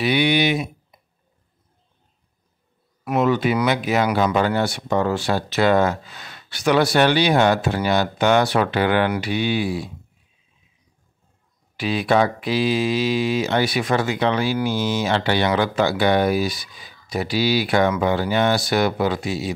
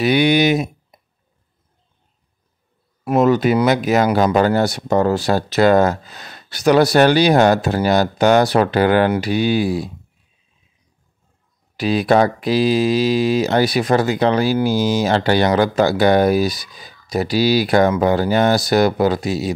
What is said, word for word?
Multimax yang gambarnya separuh saja. Setelah saya lihat, ternyata solderan di di kaki I C vertikal ini ada yang retak guys. Jadi gambarnya seperti itu.